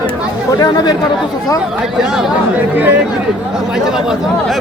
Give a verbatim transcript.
কোটা না বের করো তো চাচা